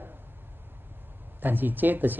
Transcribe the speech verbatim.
但是这都是